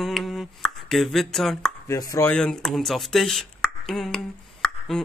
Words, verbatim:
Gewittern, wir freuen uns auf dich.